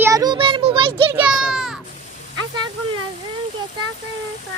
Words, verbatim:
यार मेरा मोबाइल गिर गया।